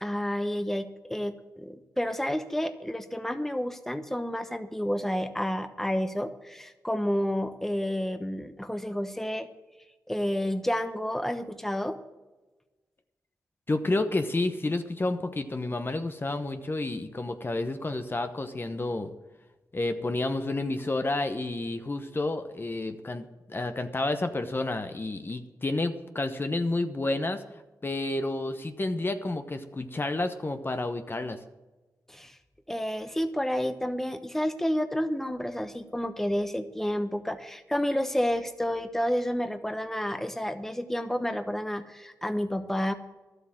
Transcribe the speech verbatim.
Ay, ay, ay, eh, pero ¿sabes qué? Los que más me gustan son más antiguos a, e- a- a eso, como em, José José, eh, Django, ¿has escuchado? Yo creo que sí, sí lo he escuchado un poquito. A mi mamá le gustaba mucho y, y como que a veces cuando estaba cosiendo eh, poníamos una emisora y justo eh, can- ah, cantaba esa persona y, y tiene canciones muy buenas, pero sí tendría como que escucharlas como para ubicarlas. Eh, sí, por ahí también. Y sabes que hay otros nombres así como que de ese tiempo, Ca- Camilo Sexto y todos esos me recuerdan a esa, de ese tiempo me recuerdan a, a mi papá.